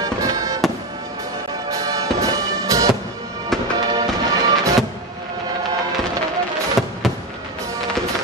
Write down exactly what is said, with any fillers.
(no speech)